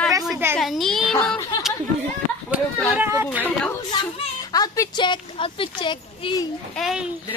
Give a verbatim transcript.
Kanino? Outfit check, outfit check. Hey.